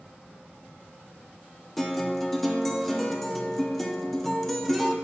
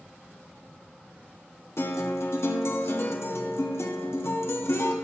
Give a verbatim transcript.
(no speech)